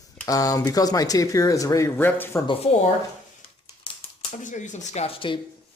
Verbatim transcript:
Um, because my tape here is already ripped from before, I'm just going to use some Scotch tape